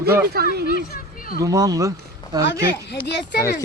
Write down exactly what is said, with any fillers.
Bu da dumanlı erkek. Abi hediye etsene.